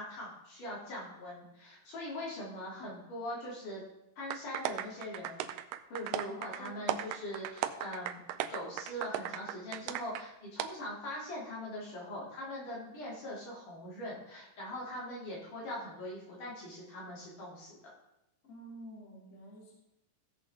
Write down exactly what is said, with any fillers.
烫，需要降温。所以为什么很多就是攀山的那些人，或者说如果他们就是嗯走失了很长时间之后，你通常发现他们的时候，他们的面色是红润，然后他们也脱掉很多衣服，但其实他们是冻死的。哦，原来是